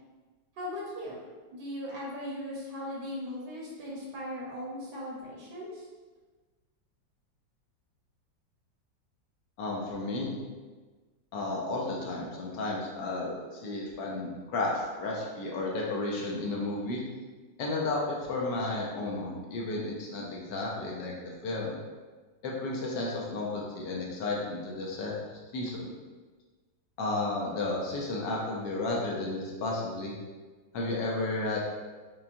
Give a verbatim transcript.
How about you? Do you ever use holiday movies to inspire your own celebrations? Um, for me, uh, all the time. Sometimes I'll see fun craft, recipe, or decoration in a movie and adopt it for my own home, even it's not exactly like the film. It brings a sense of novelty and excitement to the set season. Uh, the season actively rather than just passively. Have you ever had